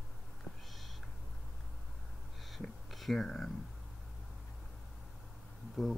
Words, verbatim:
Shakiran. Boo.